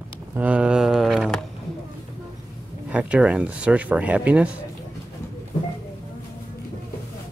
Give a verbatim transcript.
Uh, Hector and the Search for Happiness.